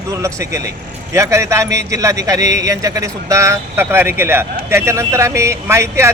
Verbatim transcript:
दुर्लक्ष केले. याकरिता आम्ही जिल्हाधिकारी यांच्याकडे सुद्धा तक्रारी केल्या. त्याच्यानंतर आम्ही माहिती